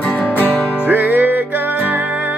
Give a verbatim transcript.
Take a